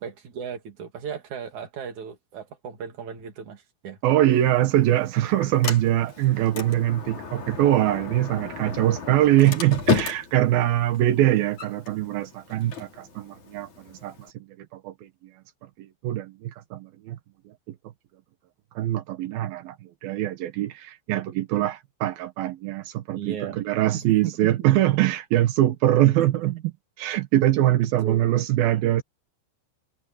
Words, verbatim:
Badinya gitu. Pasti ada ada itu apa komplain-komplain gitu Mas. Ya. Oh iya, sejak semenjak gabung dengan TikTok itu, wah ini sangat kacau sekali. Karena beda ya, karena kami merasakan uh, customer-nya pada saat masih menjadi Tokopedia seperti itu, dan ini customer-nya kemudian TikTok juga bergabung. Kan notabene anak-anak muda ya, jadi ya begitulah tanggapannya seperti itu. Iya. Generasi Z yang super. Kita cuma bisa mengelus dada